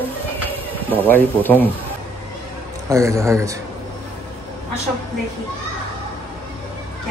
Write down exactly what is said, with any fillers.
বাবা এই প্রথম হয়ে গেছে হয়ে গেছে আসো দেখি